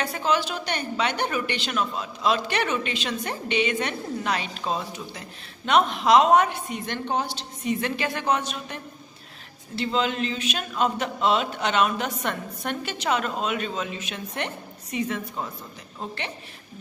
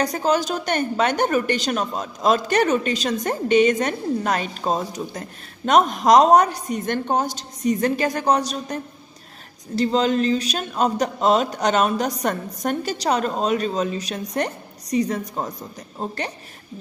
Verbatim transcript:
कैसे कॉज्ड होते हैं? By the rotation of earth. अर्थ के रोटेशन से डेज एंड नाइट कॉज्ड होते हैं। Now how are season caused? Season कैसे कॉज्ड होते हैं? Revolution of the earth around the सन। सन के चारों ओर रिवॉल्यूशन से सीजन्स कॉज होते हैं। Okay okay?